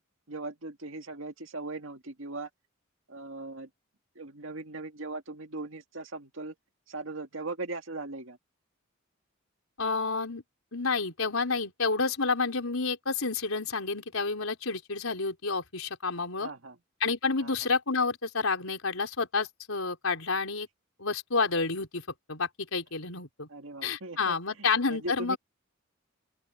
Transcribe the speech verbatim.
जेव्हा त ते हे सगळ्याची सवय नव्हती किंवा अ, नवीन-नवीन जेव्हा तुम्ही दोन्हीचा समतोल साधत होता, तेव्हा कधी असं झालंय का? अ, नाही, तेव्हा नाही. तेवढंच मला म्हणजे मी एकच इन्सिडेंट सांगेन, की त्यावेळी मला चिड-चिड झाली होती ऑफिसच्या कामामुळं हां, हां. आणि पण मी हां, हां. दुसऱ्या कुणावर त्याचा राग नाही काढला. स्वतःच अ, काढला आणि एक वस्तू आदळली होती फक्त, बाकी काही केलं नव्हतं. अरे बापरे! हां, मग म्हणजे त्यानंतर तुम्ही मग